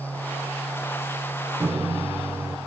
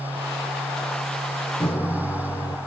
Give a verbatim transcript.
(no speech)